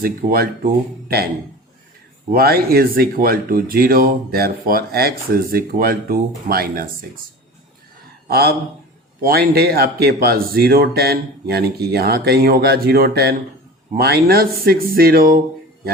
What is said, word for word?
is equal to ten. Y is equal to zero, therefore x is equal to minus six. अब point है आपके पास zero ten, यानी कि यहाँ कहीं होगा zero ten, minus six zero